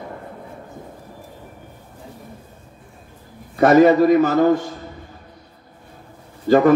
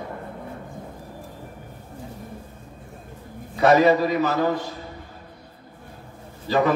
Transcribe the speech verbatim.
কালিয়াজুরি মানুষ যখন